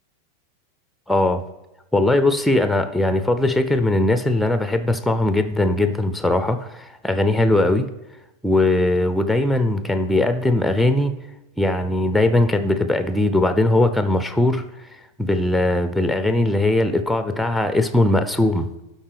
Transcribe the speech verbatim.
اه والله بصي، انا يعني فضل شاكر من الناس اللي انا بحب اسمعهم جدا جدا بصراحة. اغانيه حلوة قوي. و... ودايما كان بيقدم اغاني، يعني دايما كانت بتبقى جديد. وبعدين هو كان مشهور بال... بالاغاني اللي هي الايقاع بتاعها اسمه المقسوم.